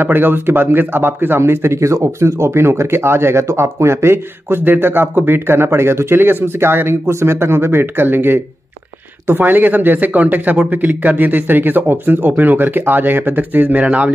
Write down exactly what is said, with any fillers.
पड़ेगा। उसके बाद में अब आपके सामने इस तरीके से ऑप्शंस ओपन होकर के आ जाएगा, तो आपको यहाँ पे कुछ देर तक आपको वेट करना पड़ेगा। तो चलिए इसमें से क्या करेंगे, कुछ समय तक हम पे वेट कर लेंगे। तो फाइनली हम जैसे कॉन्टैक्ट सपोर्ट पे क्लिक कर दिए तो इस तरीके से ऑप्शंस ओपन होकर के आ जाएंगे। यहाँ पे देख मेरा नाम